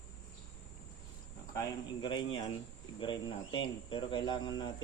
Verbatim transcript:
Kayang i-grind yan, i-grind natin. Pero kailangan natin